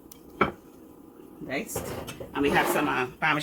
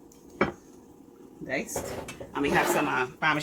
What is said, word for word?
Guys, and we have some uh, Parmesan